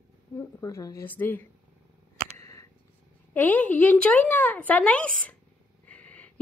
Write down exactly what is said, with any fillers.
What did I just do? Eh, you enjoying that? Is that nice?